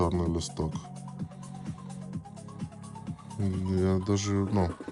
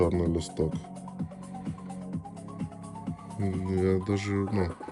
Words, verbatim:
чорний листок. Я даже, ну,